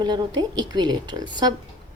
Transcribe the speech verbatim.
होते इक्विलेटरल, सब